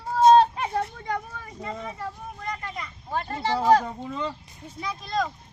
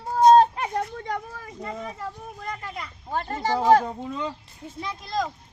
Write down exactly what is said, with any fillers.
જબુ જબુ જબુ મુલા કાકા વોટર જબુ જબુ નો વીસ કિલો